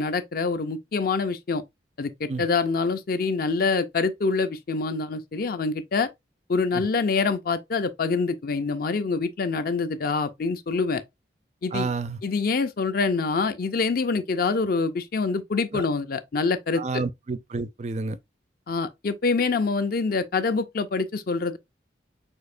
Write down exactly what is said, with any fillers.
நடக்கிற ஒரு முக்கியமான விஷயம். அது ம். கெட்டதா இருந்தாலும் சரி, நல்ல கருத்து உள்ள விஷயமா இருந்தாலும் சரி, அவன்கிட்ட ஒரு ம். நல்ல நேரம் பார்த்து அத பகிர்ந்துக்குவேன். இந்த மாரி இவங்க வீட்ல நடந்ததுடா அப்படின்னு சொல்லுவேன். இது ஆ. இது ஏன் சொல்றேன்னா, இதுலேருந்து இவனுக்கு ஏதாவது ஒரு விஷயம் வந்து அ, புடிபடும் அதுல. நல்ல ஆ கருத்து. புரியுது, புரியுது, புரியுதுங்க. ஆ எப்பயுமே நம்ம வந்து இந்த கதை புக்ல படிச்சு சொல்றது